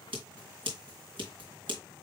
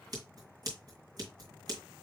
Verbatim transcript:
(no speech)